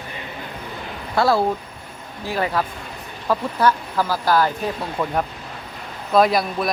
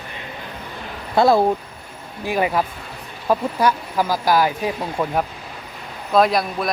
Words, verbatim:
ถ้าเรานี่อะไรครับพระพุทธธรรมกายเทพมงคลครับก็ยังบูร